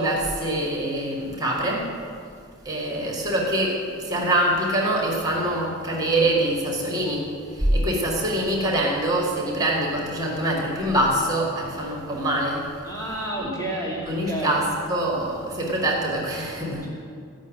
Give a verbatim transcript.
diverse capre, eh, solo che si arrampicano e fanno cadere dei sassolini, e quei sassolini cadendo, se li prendi quattrocento metri più in basso, eh, fanno un po' male. Ah, ok. Con il casco sei protetto da